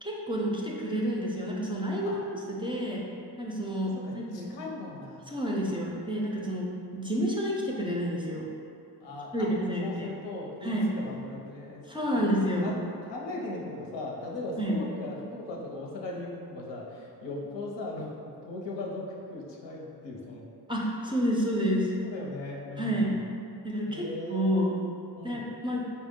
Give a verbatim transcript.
結構でも来てくれるんですよ。なんかそのライブハウスで、なんかその、なんていうの、そうなんですよ。で、なんかその、事務所で来てくれるんですよ。一人だけじゃなくて。そうすると、はい。日数がまとまって、そうなんですよ。か考えてみるとさ、例えばはい。福岡福岡とか大阪に行くのがさ、よっぽどさ、あの、東京から遠く近いっていう、そのあ、そうですそうです。そうだよね。うはい。ん。だから結へえ。構、ね、うん。ま